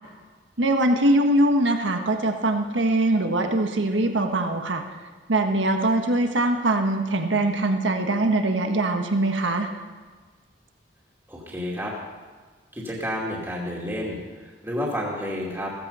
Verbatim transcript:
ในวันที่ยุ่งๆนะคะก็จะฟังเพลงหรือว่าดูซีรีส์เบาๆค่ะแบบเนี้ยก็ช่วยสร้างความแข็งแรงทางใจได้ในระยะยาวใช่ไหมคะโอเคครับกิจกรรมอย่างการเดินเล่นหรือว่าฟังเพลงครับ